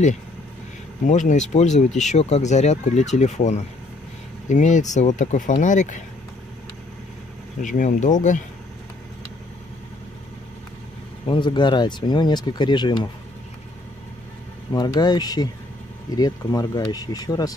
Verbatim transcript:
Можно использовать еще как зарядку для телефона. Имеется вот такой фонарик. Жмем долго. Он загорается. У него несколько режимов. Моргающий и редко моргающий. Еще раз.